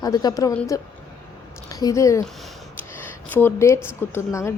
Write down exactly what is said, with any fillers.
அதுக்கப்புறம் வந்து இது ஃபோர் டேட்ஸ் கொடுத்துருந்தாங்க.